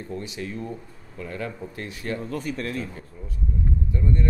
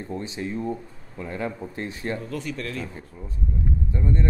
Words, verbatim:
con ese yugo, con la gran potencia. Los dos imperialismos. Los dos imperialismos. De tal manera